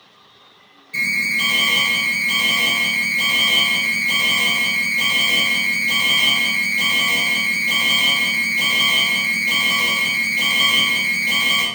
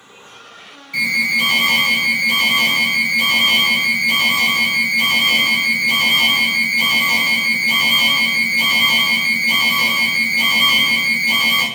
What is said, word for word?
(no speech)